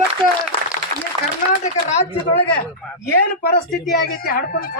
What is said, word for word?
ಈ ಕರ್ನಾಟಕ ರಾಜ್ಯದೊಳಗ ಏನು ಪರಿಸ್ಥಿತಿ ಆಗೈತಿ ಹಡ್ಕೊಂಡು